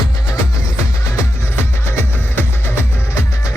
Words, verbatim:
(no speech)